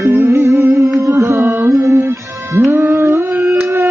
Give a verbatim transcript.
뜨거운